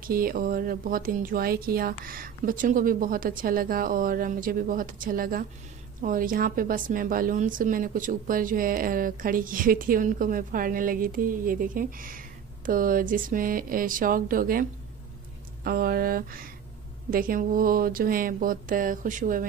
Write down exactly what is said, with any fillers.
की और बहुत एंजॉय किया। बच्चों को भी बहुत अच्छा लगा और मुझे भी बहुत अच्छा लगा। और यहाँ पे बस मैं बलून्स मैंने कुछ ऊपर जो है खड़ी की हुई थी, उनको मैं फाड़ने लगी थी, ये देखें, तो जिसमें शॉक्ड हो गए और देखें वो जो है बहुत खुश हुए।